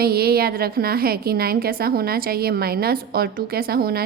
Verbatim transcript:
ये याद रखना है कि नाइन कैसा होना चाहिए, माइनस, और टू कैसा होना